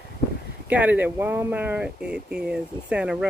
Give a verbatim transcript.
Got it at Walmart. It is a Santa Rosa.